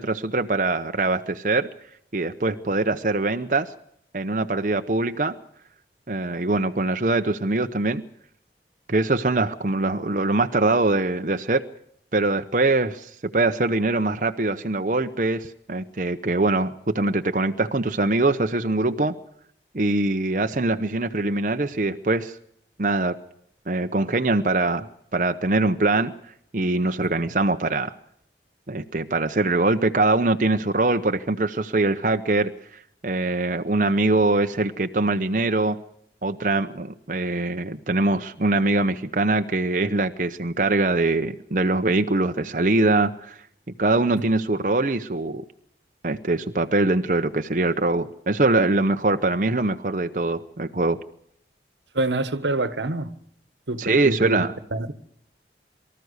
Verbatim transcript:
tras otra para reabastecer y después poder hacer ventas en una partida pública. Eh, y bueno, con la ayuda de tus amigos también, que eso son las, como lo, lo- lo más tardado de, de hacer. Pero después se puede hacer dinero más rápido haciendo golpes, este, que bueno, justamente te conectas con tus amigos, haces un grupo y hacen las misiones preliminares y después, nada, eh, congenian para, para tener un plan y nos organizamos para, este, para hacer el golpe. Cada uno tiene su rol, por ejemplo, yo soy el hacker, eh, un amigo es el que toma el dinero. Otra, eh, tenemos una amiga mexicana que es la que se encarga de, de los vehículos de salida, y cada uno tiene su rol y su, este, su papel dentro de lo que sería el robo. Eso es lo, lo mejor, para mí es lo mejor de todo el juego. Suena súper bacano. Súper, Sí, súper suena, interesante.